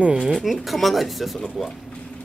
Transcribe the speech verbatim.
うん、噛まないですよその子は。